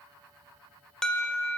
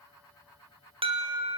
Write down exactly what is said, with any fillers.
(no speech)